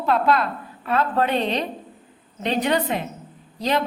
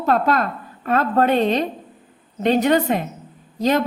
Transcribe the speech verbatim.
पापा आप बड़े डेंजरस हैं, यह